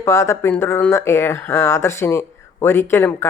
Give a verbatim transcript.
പാത പിന്തുടർന്ന ആദർശിന് ഒരിക്കലും